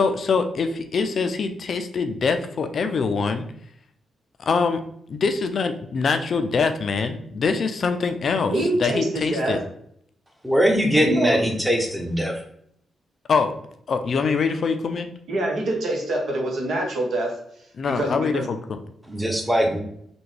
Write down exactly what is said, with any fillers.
So, so if it says he tasted death for everyone, um, this is not natural death, man. This is something else he that he tasted. Death. Where are you getting that he tasted death? Oh, oh, you want me to read it for you, Kumin? Yeah, he did taste death, but it was a natural death. No, I'll read it for Kumin. Just like